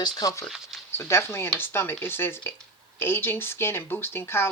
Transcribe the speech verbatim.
discomfort. So definitely in the stomach. It says aging skin and boosting collagen.